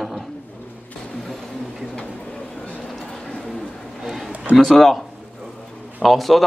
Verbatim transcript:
有没有收到？好，收到。